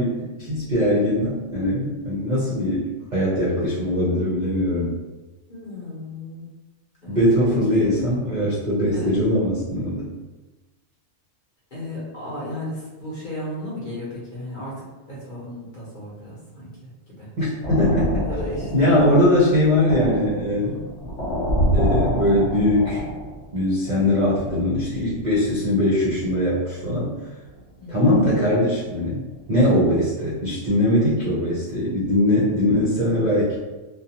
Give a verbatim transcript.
Hiçbir ergenin, hani, hani, nasıl bir hayat yaklaşımı olabilir bilemiyorum. Beethoven değilsen o yaşta besteci olamazsın herhâlde. Ya, orada da şey var ya, hani, eee, eee, böyle büyük müzisyenlere atfedilen, işte, ilk bestesini beş yaşında yapmış falan. Tamam da kardeşim, hani, ne o beste? Hiç dinlemedik ki o besteyi. Bir dinle dinlesene belki.